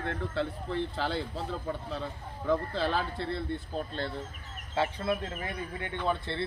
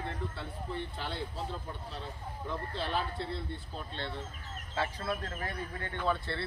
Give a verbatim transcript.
రెండు కలిసిపోయి చాలా ఇబ్బందులు పడుతున్నారు. ప్రభుత్వం ఎలాంటి చర్యలు తీసుకోవట్లేదు. తక్షణం దీని మీద ఇమీడియట్గా వాళ్ళు చర్య